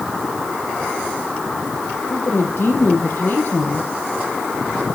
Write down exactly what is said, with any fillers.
Look at the demons, the cage on it.